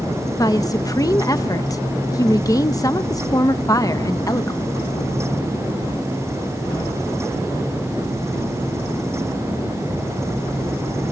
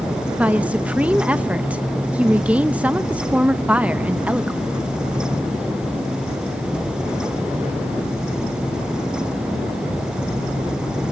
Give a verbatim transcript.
By a supreme effort, he regained some of his former fire and eloquence.